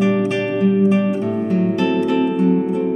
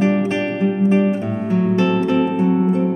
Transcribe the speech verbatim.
(no speech)